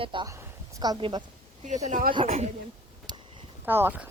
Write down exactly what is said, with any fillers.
Это, как грибок. Так.